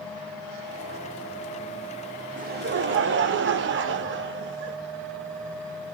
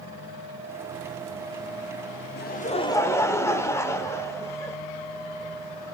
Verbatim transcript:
(no speech)